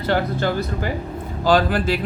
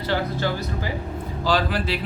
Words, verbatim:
चार सौ चौबीस रुपये। और मैं देखना